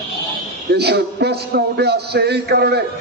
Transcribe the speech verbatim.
এসব প্রশ্ন উঠে আসছে এই কারণে